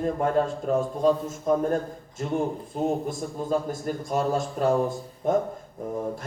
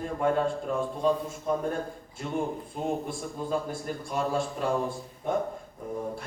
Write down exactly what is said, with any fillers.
байланышып турабыз, тууган туушкан менен жылуу, суук, ысык, муздак нерселерди каарылашып турабыз.